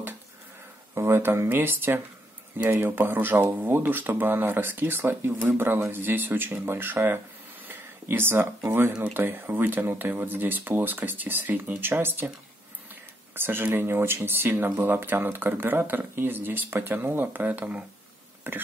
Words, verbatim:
в этом месте. Я ее погружал в воду, чтобы она раскисла, и выбрала. Здесь очень большая из-за выгнутой, вытянутой вот здесь плоскости средней части. К сожалению, очень сильно был обтянут карбюратор, и здесь потянуло, поэтому